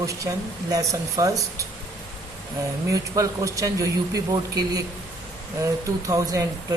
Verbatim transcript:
question lesson first mutual question जो UP board के लिए टू थाउजेंड